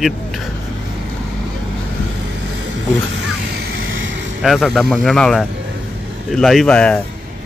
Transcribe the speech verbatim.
ਇਹ ਸਾਡਾ ਮੰਗਣ ਵਾਲਾ ਲਾਈਵ ਆਇਆ।